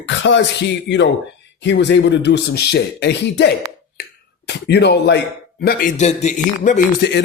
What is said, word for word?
because he, you know, he was able to do some shit, and he did. You know, like remember, the, the, he, remember he was the